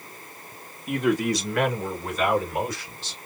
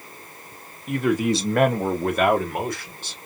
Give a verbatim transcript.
Either these men were without emotions,